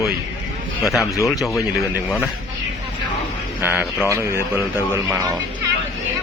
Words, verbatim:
ôi và tham dối cho với nhiều người đừng máu nè à đó nó bờ tơ bờ màu